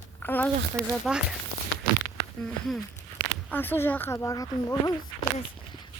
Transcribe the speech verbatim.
Ale zase takže tak. Mhm. A cože, jaká barátný bonus,